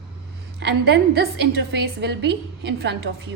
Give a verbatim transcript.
and then this interface will be in front of you.